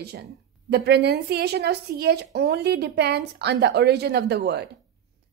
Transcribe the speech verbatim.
The pronunciation of C H only depends on the origin of the word.